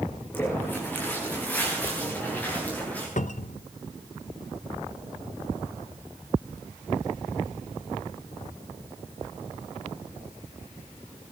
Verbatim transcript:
(no speech)